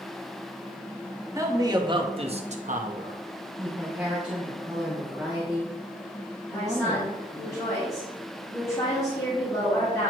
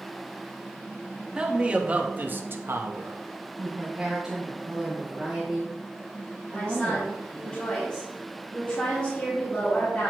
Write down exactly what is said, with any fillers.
Tell me about this tower. In comparison to color variety. My son, Joyce, the trials here below are about